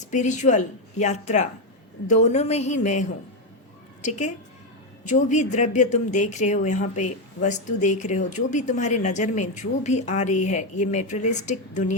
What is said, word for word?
Spiritual यात्रा दोनों में ही मैं हूँ। ठीक है, जो भी द्रव्य तुम देख रहे हो, यहाँ पे वस्तु देख रहे हो, जो भी तुम्हारे नज़र में जो भी आ रही है, ये मेटेरियलिस्टिक दुनिया